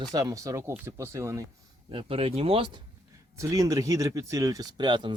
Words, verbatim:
Саме в сороковці посилений передній мост. Циліндр гідропідсилювача спрятан